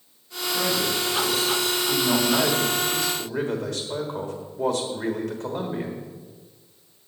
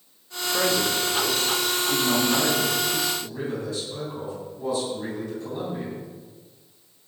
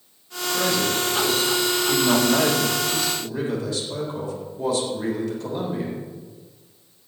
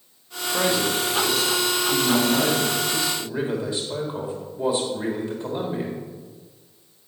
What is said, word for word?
Crazy. I, was, I did not know that the peaceful river they spoke of was really the Columbian.